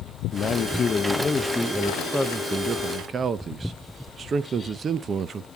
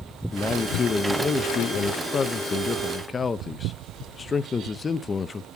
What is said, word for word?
The magnitude of the energy and its presence in different localities strengthens its influence with